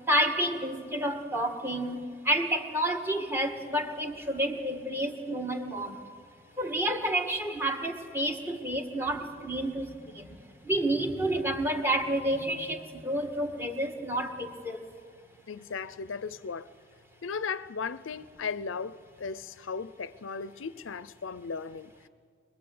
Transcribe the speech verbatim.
typing instead of talking, and technology helps, but it shouldn't replace human warmth. So, real connection happens face to face, not screen to screen. We need to remember that relationships grow through presence, not pixels. Exactly, that is what. You know that one thing I love is how technology transformed learning.